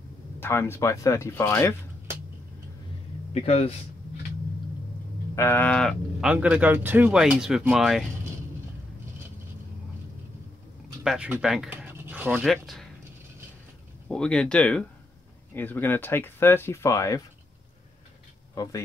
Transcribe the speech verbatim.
times by thirty-five, because uh, I'm going to go two ways with my battery bank project. What we're going to do is we're going to take thirty-five of these